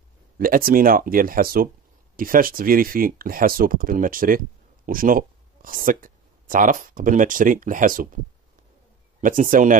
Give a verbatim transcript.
الاثمنه ديال الحاسوب، كيفاش تفيريفي الحاسوب قبل ما تشريه، وشنو خصك تعرف قبل ما تشري الحاسوب. ما تنساوناش